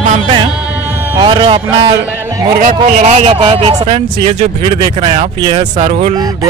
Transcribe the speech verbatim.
मानते हैं और अपना मुर्गा को लड़ाया जाता है। देख फ्रेंड्स, ये जो भीड़ देख रहे हैं आप, ये है सरहुल